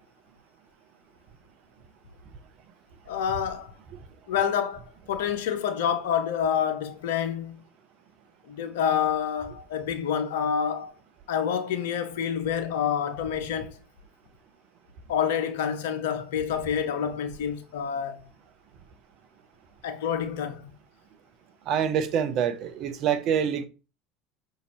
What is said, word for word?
Uh, well, the potential for job are uh, displaying the- uh, a big one. Uh, I work in a field where uh, automation already concerned the pace of A I development seems uh, eclectic then. I understand that it's like a lick